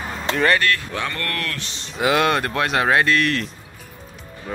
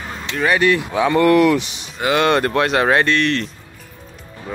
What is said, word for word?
You ready? Vamos! Oh, the boys are ready.